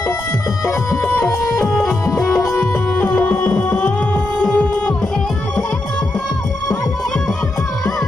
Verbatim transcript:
(no speech)